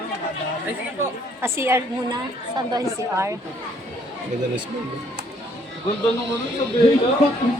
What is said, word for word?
Ah, C R muna. Saan ba yung C R? Gundo nung ano sa Bella.